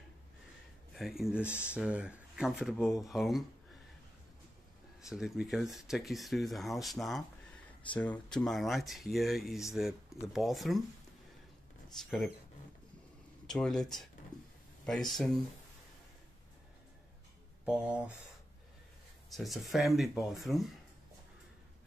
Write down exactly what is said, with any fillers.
uh, in this uh, comfortable home. So let me go th take you through the house now. So to my right here is the, the bathroom. It's got a toilet, basin, bath. So it's a family bathroom.